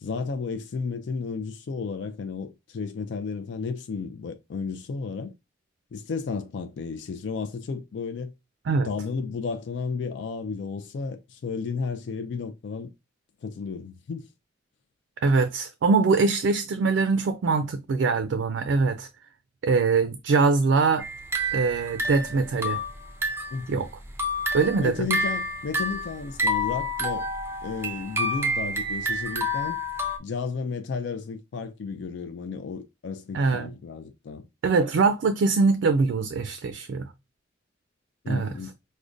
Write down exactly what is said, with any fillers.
Zaten bu ekstrem metalin öncüsü olarak hani o thrash metallerin falan hepsinin bu öncüsü olarak ister istemez punk'la eşleştiriyorum. Aslında çok böyle Evet. dallanıp budaklanan bir ağ bile olsa söylediğin her şeye bir noktadan katılıyorum. Evet. Ama bu eşleştirmelerin çok mantıklı geldi bana. Evet. Ee, cazla e, death metali. Yok. Öyle mi dedin? Metallica, Metallica aslında rock'la e, blues daha çok eşleşebilirken caz ve metal arasındaki fark gibi görüyorum. Hani o arasındaki Evet. fark birazcık daha. Evet. Rock'la kesinlikle blues eşleşiyor. Evet.